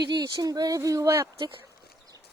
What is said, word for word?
Biri için böyle bir yuva yaptık.